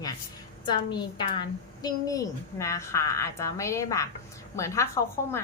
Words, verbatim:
เนี่ยจะมีการนิ่งๆนะคะอาจจะไม่ได้แบบเหมือนถ้าเขาเข้ามา